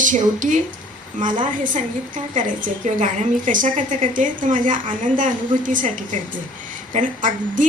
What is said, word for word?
शेवटी मला हे संगीत का करायचं किंवा गाणं मी कशा करता करते तर माझ्या आनंद अनुभूतीसाठी करते. कारण अगदी